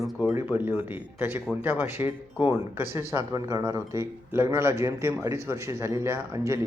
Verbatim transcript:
कोरडी पडली होती. त्याचे कोणत्या भाषेत कोण कसे सांत्वन करणार होते? लग्नाला जेमतेम अडीच वर्षे झालेल्या अंजली